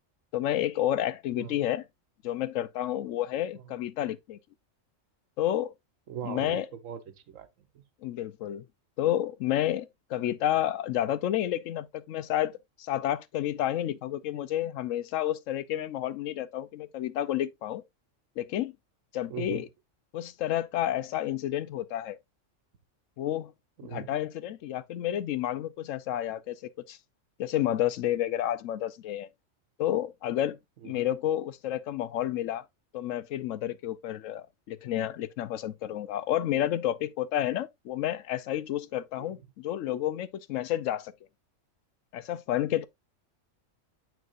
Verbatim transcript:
तो मैं एक और एक्टिविटी हाँ। है जो मैं करता हूँ वो है हाँ। कविता लिखने की। तो वाह, मैं ये तो बहुत अच्छी बात है फिर। बिल्कुल। तो मैं कविता ज्यादा तो नहीं, लेकिन अब तक मैं शायद सात आठ कविताएं ही लिखा हूं, क्योंकि मुझे हमेशा उस तरह के मैं माहौल में नहीं रहता हूँ कि मैं कविता को लिख पाऊँ। लेकिन जब भी हम्म। उस तरह का ऐसा इंसिडेंट होता है, वो हम्म। घटा इंसिडेंट या फिर मेरे दिमाग में कुछ ऐसा आया, कैसे कुछ, जैसे मदर्स डे वगैरह, आज मदर्स डे है, तो अगर हम्म। मेरे को उस तरह का माहौल मिला तो मैं फिर मदर के ऊपर लिखने लिखना पसंद करूंगा। और मेरा जो टॉपिक होता है ना, वो मैं ऐसा ही चूज करता हूँ हम्म। जो लोगों में कुछ मैसेज जा सके, ऐसा फन के।